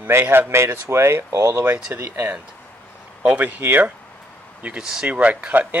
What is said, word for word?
may have made its way all the way to the end. Over here, you can see where I cut in.